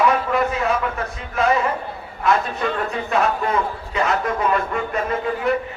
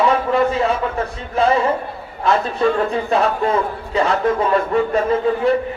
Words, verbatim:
अहमदपुरा से यहाँ पर तशरीफ लाए हैं आसिफ शेख रशीद साहब को के हाथों को मजबूत करने के लिए।